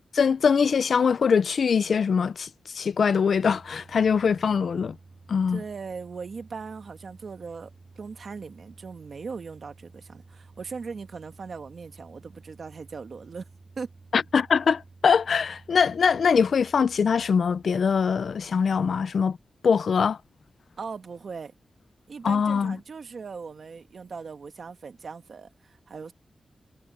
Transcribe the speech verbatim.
增增一些香味或者去一些什么奇奇怪的味道，它就会放罗勒。嗯。对，我一般好像做的中餐里面就没有用到这个香料，我甚至你可能放在我面前，我都不知道它叫罗勒。那那那你会放其他什么别的香料吗？什么薄荷？哦，不会，一般正啊？常就是我们用到的五香粉、姜粉，还有